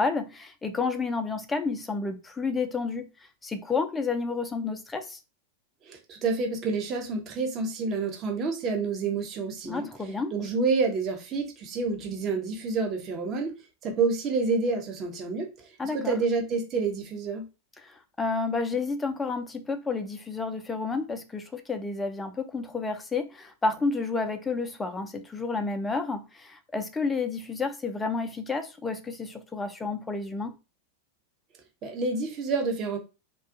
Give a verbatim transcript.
Et quand je mets une ambiance calme, ils semblent plus détendus. C'est courant que les animaux ressentent nos stress? Tout à fait, parce que les chats sont très sensibles à notre ambiance et à nos émotions aussi, Ah, hein. trop bien. Donc jouer à des heures fixes, tu sais, ou utiliser un diffuseur de phéromones, ça peut aussi les aider à se sentir mieux. Ah, Est-ce que tu as d'accord. déjà testé les diffuseurs? Heu, bah, j'hésite encore un petit peu pour les diffuseurs de phéromones parce que je trouve qu'il y a des avis un peu controversés. Par contre, je joue avec eux le soir, hein, c'est toujours la même heure. Est-ce que les diffuseurs, c'est vraiment efficace ou est-ce que c'est surtout rassurant pour les humains? Beh, les diffuseurs de phéromones